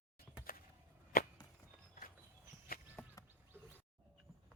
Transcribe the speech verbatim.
(no speech)